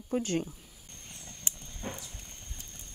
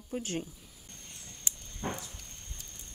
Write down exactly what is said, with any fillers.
pudim.